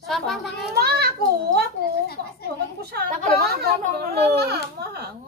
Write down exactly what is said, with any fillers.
Sampah sange mah aku, aku. Jangan ku sampah. Tak ada mah ngomong lu.